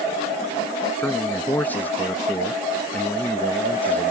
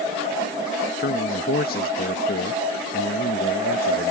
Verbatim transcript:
certainly horses are cool, and riding the horses